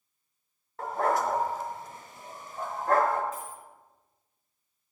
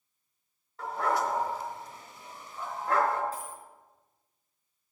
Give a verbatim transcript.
(no speech)